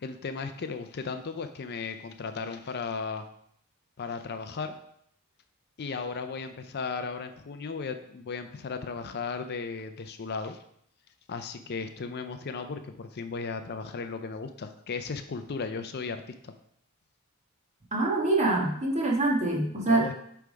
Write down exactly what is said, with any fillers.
El tema es que le gusté tanto pues que me contrataron para, para trabajar y ahora voy a empezar, ahora en junio voy a, voy a empezar a trabajar de, de su lado. Así que estoy muy emocionado porque por fin voy a trabajar en lo que me gusta, que es escultura. Yo soy artista. Ah, mira, qué interesante. O sea, Luego,